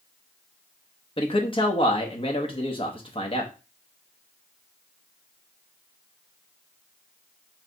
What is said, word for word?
But he couldn't tell why and ran over to the news office to find out.